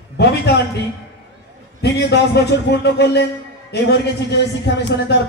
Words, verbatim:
Babita aunty, তিনি দশ বছর পূর্ণ করলেন এই বর্গেছি যে শিক্ষা মিশনে তার